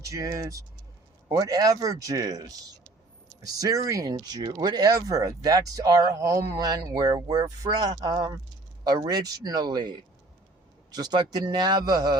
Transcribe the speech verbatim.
Jews, whatever Jews, Syrian Jew, whatever. That's our homeland where we're from originally. Just like the Navajo.